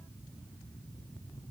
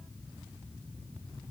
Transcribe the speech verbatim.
(no speech)